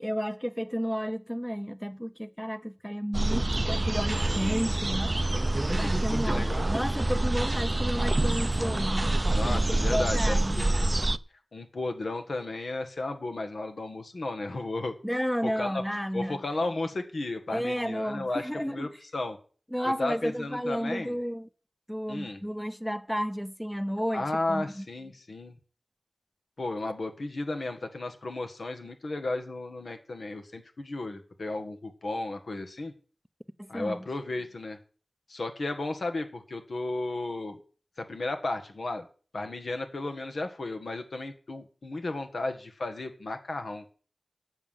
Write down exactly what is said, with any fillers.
Eu acho que é feita no óleo também. Até porque, caraca, ficaria muito com aquele óleo quente, né? Eu prefiro no óleo. Nossa, eu tô com vontade de comer um McDonald's. Nossa, verdade. Um podrão também ia ser uma boa, mas na hora do almoço não, né? Eu vou Não, focar não, no, vou nada. focar no almoço aqui. Pra É, mediana, eu não. acho que é a primeira opção. Eu Nossa, tava mas eu tô pensando falando também. do, do, Hum. do lanche da tarde, assim, à noite, Ah, com... sim, sim. Pô, é uma boa pedida mesmo. Tá tendo umas promoções muito legais no, no Mac também. Eu sempre fico de olho pra pegar algum cupom, uma coisa assim. Aí eu Interessante. aproveito, né? Só que é bom saber, porque eu tô. Essa primeira parte, vamos lá. Parmegiana pelo menos já foi, mas eu também tô com muita vontade de fazer macarrão.